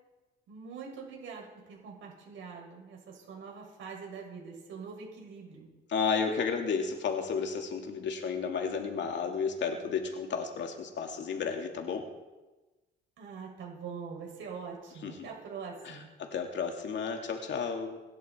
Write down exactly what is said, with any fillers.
Muito obrigada por ter compartilhado essa sua nova fase da vida, esse seu novo equilíbrio. Ah, eu que agradeço. Falar sobre esse assunto me deixou ainda mais animado e eu espero poder te contar os próximos passos em breve, tá bom? Ah, tá bom, vai ser ótimo. Até a próxima. Até a próxima. Tchau, tchau.